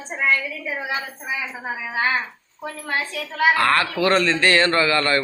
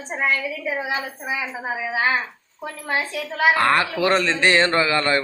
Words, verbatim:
వచ్చినాయి, తింటే రోగాలు వచ్చినాయి అంటున్నారు కదా. కొన్ని మన చేతుల ఆ కూరలు తింటే ఏం రోగాలు